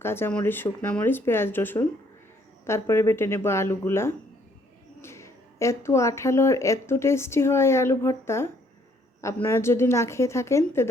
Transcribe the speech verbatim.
কাঁচামরিচ, শুকনা মরিচ, পেঁয়াজ, রসুন। তারপরে বেটে নেব আলুগুলা। এত আঠালো আর এত টেস্টি হয় আলু ভর্তা, আপনারা যদি না খেয়ে থাকেন